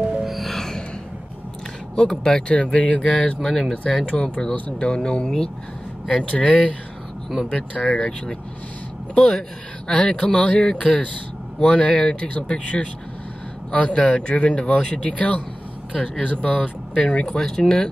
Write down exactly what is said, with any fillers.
Welcome back to the video, guys. My name is Antoine, for those that don't know me. And today, I'm a bit tired actually. But I had to come out here because, one, I gotta take some pictures of the Driven Devotion decal, because Isabel's been requesting that.